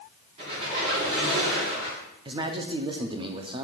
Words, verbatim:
His Majesty listened to me with some